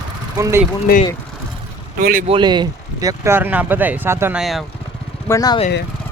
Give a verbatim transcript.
કુંડી પુંડી ટોલી બોલી ટ્રેક્ટર ના બધા સાધન અહીંયા બનાવે છે.